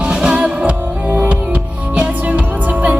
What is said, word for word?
อยากจะรู้เธอเป็น